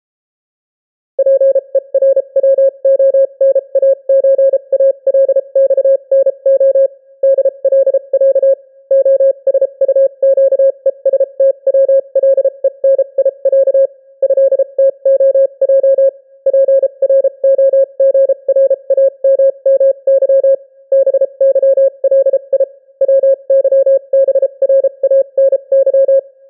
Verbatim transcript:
(no speech)